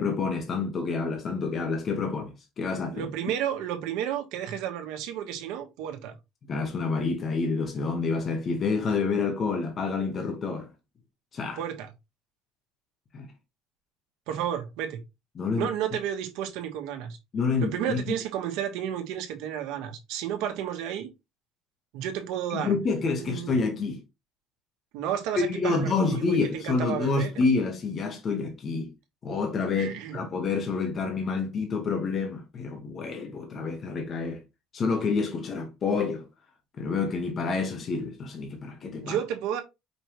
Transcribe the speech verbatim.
Propones tanto que hablas, tanto que hablas. ¿Qué propones? ¿Qué vas a hacer? Lo primero, lo primero, que dejes de hablarme así, porque si no, puerta. Ganas una varita ahí de no sé dónde y vas a decir, deja de beber alcohol, apaga el interruptor. Cha. Puerta. Por favor, vete. No, le... no, no te veo dispuesto ni con ganas. No lo, lo primero te tienes que convencer a ti mismo y tienes que tener ganas. Si no partimos de ahí, yo te puedo dar... ¿Por qué crees que estoy aquí? No estabas aquí para... dos días, solo dos días y ya estoy aquí. Otra vez para poder solventar mi maldito problema. Pero vuelvo otra vez a recaer. Solo quería escuchar apoyo. Pero veo que ni para eso sirves. No sé ni que para qué te pago. Yo te puedo...